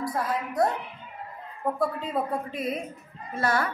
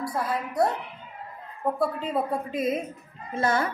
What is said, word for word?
సహాయంతో ఒక్కొక్కటి ఒక్కొక్కటి ఇలా